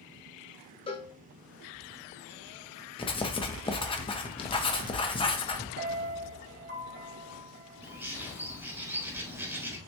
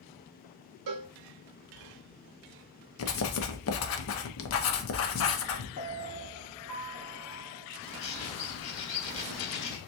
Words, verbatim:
(no speech)